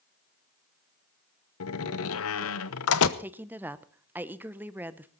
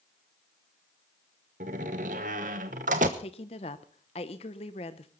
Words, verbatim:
Taking it up, I eagerly read the